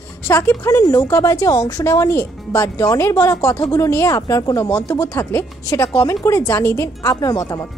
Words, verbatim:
শাকিব খানের নৌকাবাজে অংশ নেওয়া নিয়ে বা ডনের বলা কথাগুলো নিয়ে আপনার কোনো মন্তব্য থাকলে সেটা কমেন্ট করে জানিয়ে দিন আপনার মতামত।